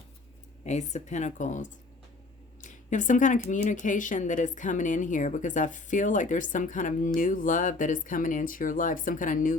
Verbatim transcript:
Ace of Pentacles. You have some kind of communication that is coming in here, because I feel like there's some kind of new love that is coming into your life. Some kind of new